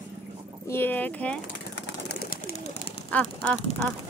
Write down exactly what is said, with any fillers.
ये एक है आ आ आ